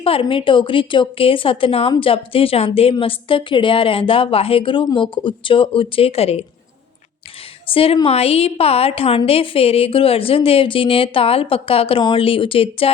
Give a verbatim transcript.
ਭਰਮੀ ਟੋਕਰੀ ਚੁੱਕ ਕੇ ਸਤਨਾਮ ਜਪਦੇ ਜਾਂਦੇ, ਮਸਤਕ ਖਿੜਿਆ ਰਹਿੰਦਾ, ਵਾਹਿਗੁਰੂ ਮੁਖ ਉੱਚੋ ਉੱਚੇ ਕਰੇ। ਸਿਰ ਮਾਈ ਭਾਰ ਠਾਂਡੇ ਫੇਰੇ। ਗੁਰੂ ਅਰਜਨ ਦੇਵ ਜੀ ਨੇ ਤਾਲ ਪੱਕਾ ਕਰਾਉਣ ਲਈ ਉਚੇਚਾ